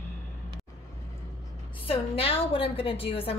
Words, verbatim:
So now what I'm going to do is I'm